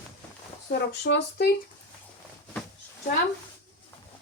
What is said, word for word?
сорок шостий. Ще.